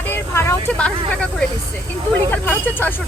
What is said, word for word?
ভাড়া হচ্ছে বারোশো টাকা করে নিচ্ছে, কিন্তু লিগাল ভাড়া হচ্ছে ছয়শো